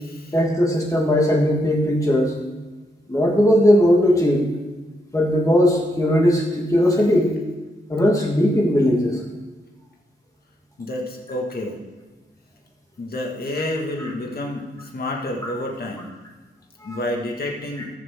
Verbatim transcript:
test the system by sending fake pictures, not because they want to cheat, but because curiosity, curiosity runs deep in villages. That's okay. The A I will become smarter over time by detecting